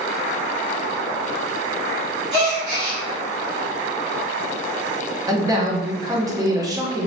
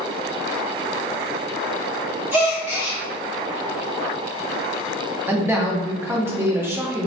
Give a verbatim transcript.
And now you come to me in a shocking